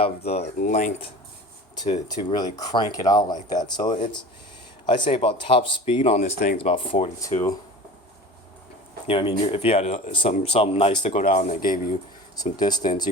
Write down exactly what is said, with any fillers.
have the length to, to really crank it out like that. So it's, I'd say about top speed on this thing is about forty-two. You know what I mean? If you had a, some something nice to go down that gave you some distance, you